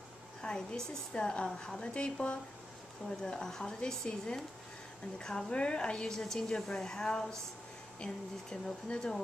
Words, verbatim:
Hi, this is the uh, holiday book for the uh, holiday season. On the cover, I use a gingerbread house, and you can open the door.